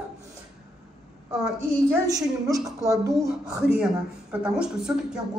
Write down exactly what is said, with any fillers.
И я еще немножко кладу хрена, потому что все-таки огурцы